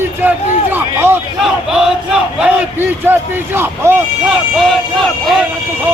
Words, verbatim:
B J P